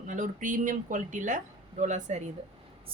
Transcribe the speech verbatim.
நல்ல ஒரு ப்ரீமியம் குவாலிட்டியில் டோலா சாரீ இது.